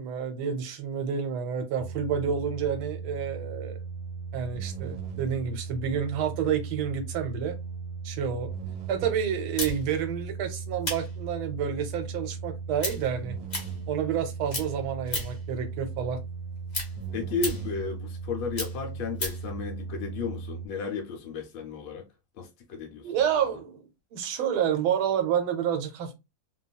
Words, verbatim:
Eee, diye düşünme değilim yani. Evet, yani full body olunca hani eee, yani işte dediğin gibi işte bir gün haftada iki gün gitsem bile şey o. Ya tabii e, verimlilik açısından baktığında hani bölgesel çalışmak daha iyi de hani ona biraz fazla zaman ayırmak gerekiyor falan. Peki e, bu sporları yaparken beslenmene dikkat ediyor musun? Neler yapıyorsun beslenme olarak? Nasıl dikkat ediyorsun? Ya şöyle yani bu aralar ben de birazcık hafif